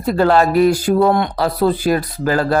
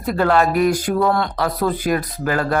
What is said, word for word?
ಗಳಾಗಿ ಶಿವಂ ಅಸೋಸಿಯೇಟ್ಸ್ ಬೆಳಗಾವಿ